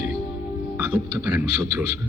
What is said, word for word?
Adopta para nosotros